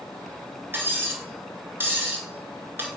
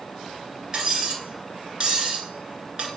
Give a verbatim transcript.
(no speech)